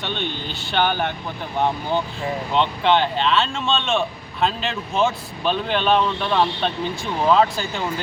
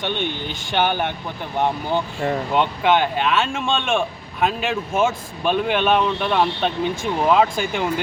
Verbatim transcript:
అసలు ఇషా లేకపోతే వామ్మో ఒక్క యానిమల్ హండ్రెడ్ వాట్స్ బల్బు ఎలా ఉంటుందో అంతకు మించి వాట్స్ అయితే ఉంది.